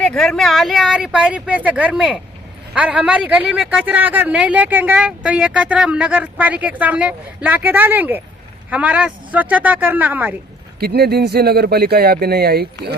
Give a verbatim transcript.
घर में आलियां आ रही पायरी पे से घर में, और हमारी गली में कचरा अगर नहीं लेके गए तो ये कचरा नगर पालिका के सामने लाके डालेंगे। हमारा स्वच्छता करना हमारी। कितने दिन से नगर पालिका यहाँ पे नहीं आई?